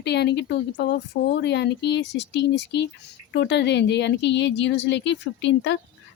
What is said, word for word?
यानी कि टू की पावर फोर यानी कि ये सिक्सटीन इसकी टोटल रेंज है, यानी कि ये जीरो से लेके फिफ्टीन तक